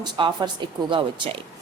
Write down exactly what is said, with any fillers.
Offers ఎక్కువగా వచ్చాయి.